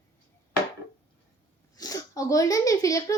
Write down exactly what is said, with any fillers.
A golden leaf electro